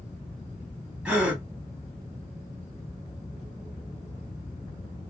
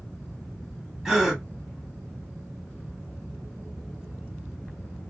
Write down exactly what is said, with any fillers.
(no speech)